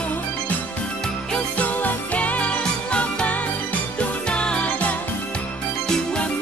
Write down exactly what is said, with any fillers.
(no speech)